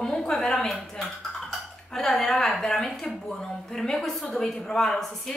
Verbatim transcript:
Comunque veramente, guardate raga, è veramente buono. Per me questo dovete provarlo, se siete